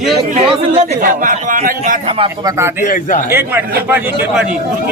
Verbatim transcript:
बात हम आपको बता दें, एक मिनट कृपा जी कृपा जी